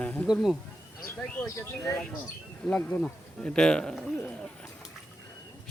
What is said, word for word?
কি করবো লাগতো না এটা